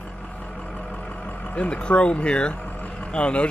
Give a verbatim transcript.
in the chrome here. I don't know.